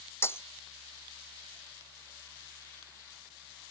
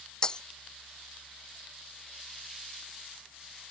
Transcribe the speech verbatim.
(no speech)